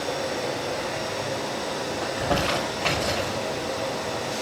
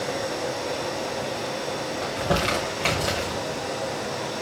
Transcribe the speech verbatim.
(no speech)